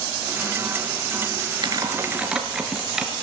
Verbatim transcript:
(no speech)